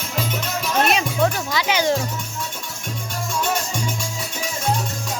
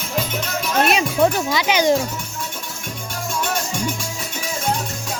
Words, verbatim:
ये फोटो फाटे दो